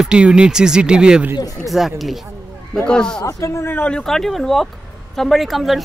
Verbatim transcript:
You need C C T V, everything. Exactly. Because afternoon and all, you can't even walk. Somebody comes and